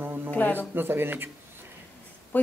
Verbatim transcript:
no, no, claro. es, no se habían hecho.